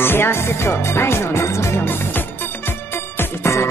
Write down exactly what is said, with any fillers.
幸せと愛の望みを求める。